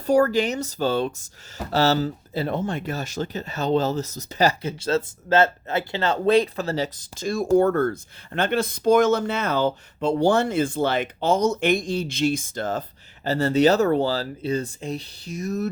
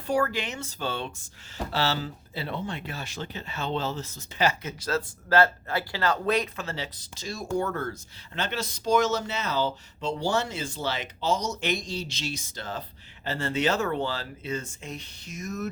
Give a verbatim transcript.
four games, folks. Um, and oh my gosh, look at how well this was packaged. That's that. I cannot wait for the next two orders. I'm not going to spoil them now, but one is like all A E G stuff, and then the other one is a huge